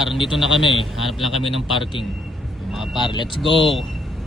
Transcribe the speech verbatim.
Dito na kami, hanap lang kami ng parking. Mga par, let's go!